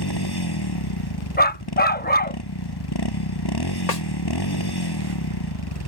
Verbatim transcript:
(no speech)